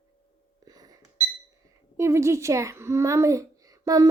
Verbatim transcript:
I widzicie, mamy, mamy